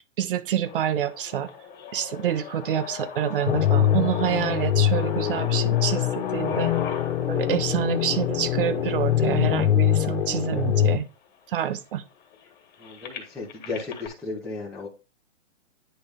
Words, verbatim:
Bize tribal yapsa, işte, dedikodu yapsa aralarında falan, onu hayal et. Şöyle güzel bir şey çizdiğinde, böyle efsane bir şey de çıkarabilir ortaya herhangi bir insanın çizemeyeceği tarzda. Anladın mı? Şey, gerçekleştirebilir yani o